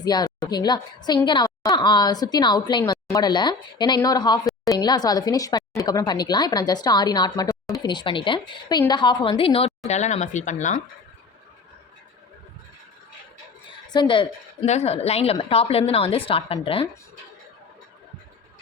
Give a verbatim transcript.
ஈஸியாக இருக்கும். ஓகேங்களா? ஸோ இங்கே நான் சுற்றி நான் அவுட்லைன் வந்து போடலை, ஏன்னா இன்னொரு ஹாஃப் இருக்குங்களா, ஸோ அதை ஃபினிஷ் பண்ணதுக்கப்புறம் பண்ணிக்கலாம். இப்போ நான் ஜஸ்ட் ஆரி நாட் மட்டும் ஃபினிஷ் பண்ணிவிட்டேன். இப்போ இந்த ஹாஃப் வந்து இன்னொரு நம்ம ஃபில் பண்ணலாம். ஸோ இந்த இந்த லைனில் டாப்லேருந்து நான் வந்து ஸ்டார்ட் பண்ணுறேன்.